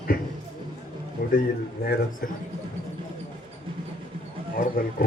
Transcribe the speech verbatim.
முடியில் நேரம் செல்லும் ஆறுதல்